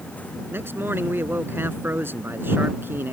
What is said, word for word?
Next morning we awoke half frozen by the sharp, keen